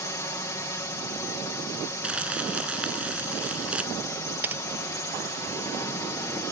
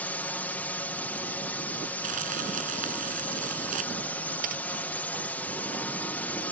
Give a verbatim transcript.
(no speech)